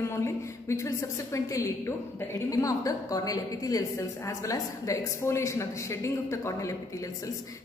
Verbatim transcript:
only, which will subsequently lead to the edema of the corneal epithelial cells as well as the exfoliation of the shedding of the corneal epithelial cells.